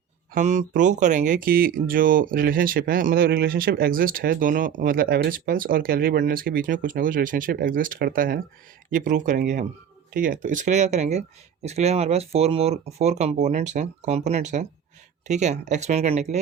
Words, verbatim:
हम प्रूव करेंगे कि जो रिलेशनशिप है, मतलब रिलेशनशिप एग्जिस्ट है दोनों, मतलब एवरेज पल्स और कैलोरी बर्नर्स के बीच में कुछ ना कुछ रिलेशनशिप एग्जिस्ट करता है, ये प्रूव करेंगे हम। ठीक है, तो इसके लिए क्या करेंगे, इसके लिए हमारे पास फोर मोर फोर कंपोनेंट्स हैं कंपोनेंट्स हैं ठीक है, एक्सप्लेन करने के लिए।